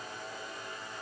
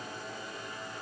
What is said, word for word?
(no speech)